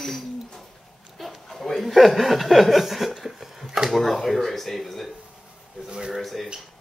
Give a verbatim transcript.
Oh, wait. Good work. Oh, Megure safe, is it? Is the Megure safe?